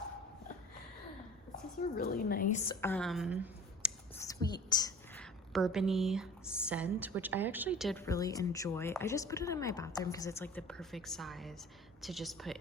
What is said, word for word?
This is a really nice um, sweet bourbon-y scent, which I actually did really enjoy. I just put it in my bathroom because it's like the perfect size to just put